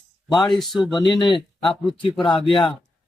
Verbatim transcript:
બાળ ઈસુ બનીને આ પૃથ્વી પર આવ્યા